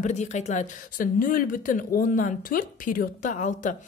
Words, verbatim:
бірдей қайталайды. Нөл бүтін оннан төрт периодта алты.